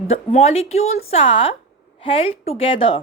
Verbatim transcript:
The molecules are held together.